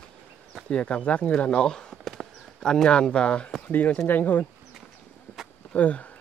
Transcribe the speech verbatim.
thì cảm giác như là nó an nhàn và đi nó nhanh nhanh hơn. Ừ,